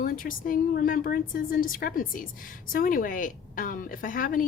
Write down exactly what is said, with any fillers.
interesting remembrances and discrepancies. So anyway, um, if I have any